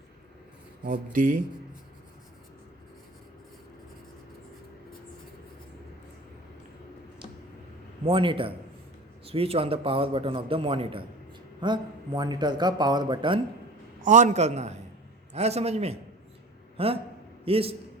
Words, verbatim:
of the monitor. Switch on the power button of the monitor. हाँ, monitor का power button on करना है, है समझ में? हाँ, इस